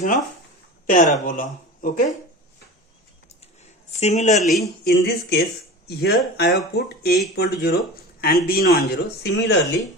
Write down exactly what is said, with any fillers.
of parabola. Okay. Similarly, in this case, here I have put a equal to zero and b non-zero. Similarly,